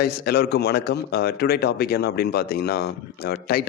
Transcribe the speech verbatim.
guys, எல்லாருக்கும் வணக்கம். Today topic என்ன அப்படின்னு பார்த்தீங்கன்னா டைட்டன்